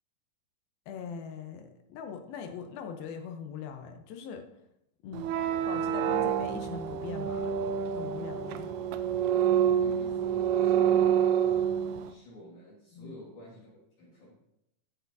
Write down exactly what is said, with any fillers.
哎，那我那也我那我觉得也会很无聊哎，就是嗯，保持在刚这边一成不变嘛，很无聊哎。是我们所有关系中的平衡。